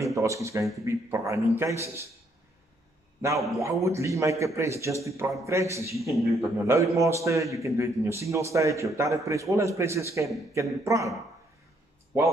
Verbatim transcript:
task is going to be priming cases. Now, why would Lee make a press just to prime cases? You can do it on your Loadmaster, you can do it in your single stage, your turret press, all those presses can, can prime.